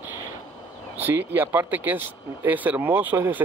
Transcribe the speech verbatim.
Sí, y aparte que es, es hermoso, es